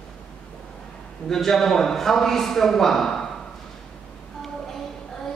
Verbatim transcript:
I'm going to jump on. How do you spell one?